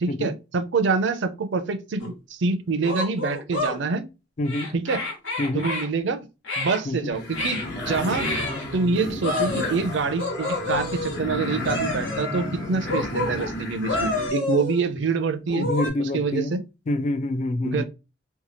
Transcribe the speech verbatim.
ठीक है, सबको जाना है, सबको परफेक्ट सीट सीट मिलेगा ही, बैठ के जाना है, ठीक है, तुम्हें मिलेगा, बस से जाओ। क्योंकि जहां तुम ये सोचो कि एक गाड़ी एक कार के चक्कर में अगर एक आदमी बैठता है तो कितना स्पेस लेता है रास्ते के बीच में, एक वो भी है, भीड़ बढ़ती है उसकी वजह से,